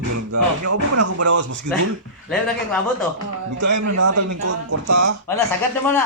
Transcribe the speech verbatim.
Nya ko pa na ko badawas mas gidul. Layo na kay klabo to. Bitaay man natag ning kwarta. Wala sagad naman na.